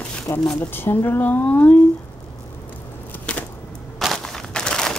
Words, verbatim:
Got another tenderloin.